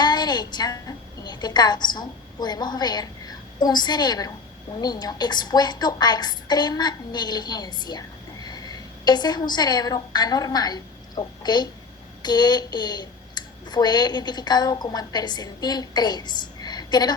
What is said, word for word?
A la derecha, en este caso, podemos ver un cerebro, un niño expuesto a extrema negligencia. Ese es un cerebro anormal, ¿ok? Que eh, fue identificado como en percentil tres. Tiene los